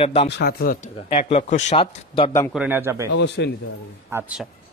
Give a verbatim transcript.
এর দাম সাত হাজার টাকা। এক লক্ষ সাত, দরদাম করে নেওয়া যাবে? অবশ্যই নিতে পারবে। আচ্ছা,